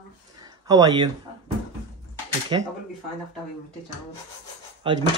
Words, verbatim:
How are you? Okay. I will be fine after we meet each other.